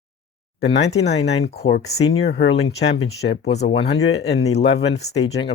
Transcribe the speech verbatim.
The nineteen ninety-nine Cork Senior Hurling Championship was the one hundred eleventh staging of